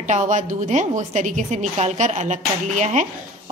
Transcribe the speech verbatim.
फटा हुआ दूध है वो इस तरीके से निकाल कर अलग कर लिया है।